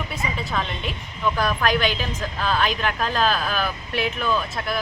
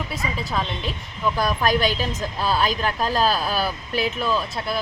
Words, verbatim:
Rupees ఉంటే చాలండి. ఒక ఫైవ్ ఐటమ్స్ ఐదు రకాల ప్లేట్లో చక్కగా